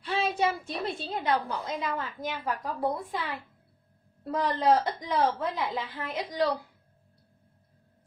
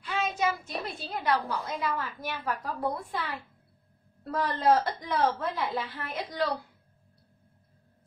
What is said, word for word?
hai trăm chín mươi chín nghìn đồng mẫu em đang mặc nha, và có bốn size M L, X L với lại là hai X luôn.